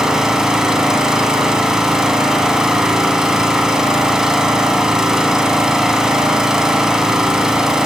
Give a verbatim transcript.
(no speech)